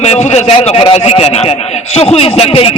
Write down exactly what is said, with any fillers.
محفوظ زاد خرازی کنه سخوی زکی